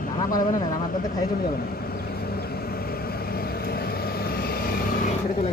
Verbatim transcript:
দানা পারবে না, দানা পাতে খাই চলে যাবে না।